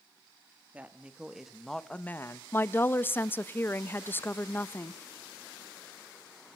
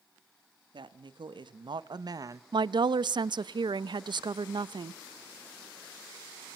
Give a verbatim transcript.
That Nico is not a man. My duller sense of hearing had discovered nothing.